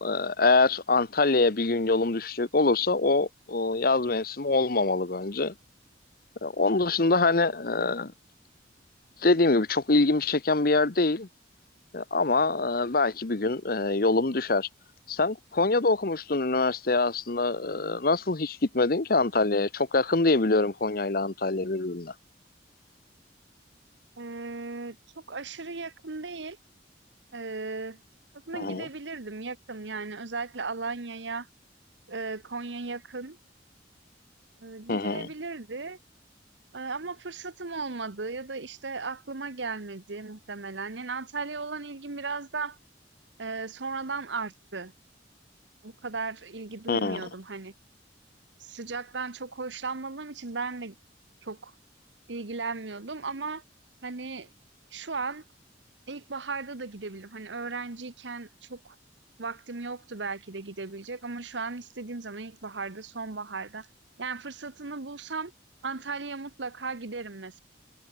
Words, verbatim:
Ee, Eğer Antalya'ya bir gün yolum düşecek olursa o, o yaz mevsimi olmamalı bence. Ee, Onun dışında hani e, dediğim gibi çok ilgimi çeken bir yer değil. E, Ama e, belki bir gün e, yolum düşer. Sen Konya'da okumuştun üniversiteye aslında. E, Nasıl hiç gitmedin ki Antalya'ya? Çok yakın diye biliyorum Konya ile Antalya birbirine. Ee, çok aşırı yakın değil. Ee, Aslında Hı hı. gidebilirdim, yakın yani, özellikle Alanya'ya e, Konya yakın. Ee, Hı hı. Gidilebilirdi. Ee, ama fırsatım olmadı ya da işte aklıma gelmedi muhtemelen. Yani Antalya'ya olan ilgim biraz da e, sonradan arttı. Bu kadar ilgi Hı. duymuyordum hani. Sıcaktan çok hoşlanmadığım için ben de çok ilgilenmiyordum ama hani şu an ilkbaharda da gidebilirim. Hani öğrenciyken çok vaktim yoktu belki de gidebilecek ama şu an istediğim zaman ilkbaharda, sonbaharda. Yani fırsatını bulsam Antalya'ya mutlaka giderim mesela.